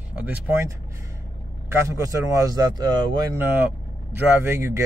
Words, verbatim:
at this point. Cosmic concern was that uh, when uh, driving you get